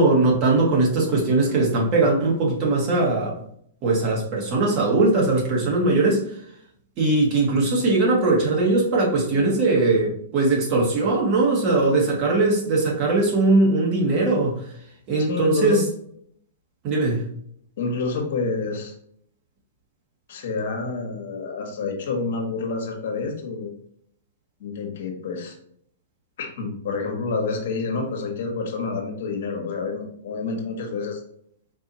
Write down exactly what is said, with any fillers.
notando con estas cuestiones que le están pegando un poquito más a, pues, a las personas adultas, a las personas mayores, y que incluso se llegan a aprovechar de ellos para cuestiones de, pues, de extorsión, ¿no? O sea, o de sacarles, de sacarles un, un dinero. Sí, incluso, Entonces, dime. incluso pues se ha hasta hecho una burla acerca de esto, de que pues, por ejemplo, las veces que dicen, no, pues ahí tienes persona, dame tu dinero, o sea, obviamente muchas veces